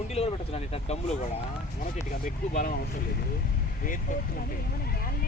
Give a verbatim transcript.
కుండీలో కూడా పెట్టచ్చు డమ్ములో కూడా మునగ చెట్టుకి అంత ఎక్కువ బలం అవసరం లేదు.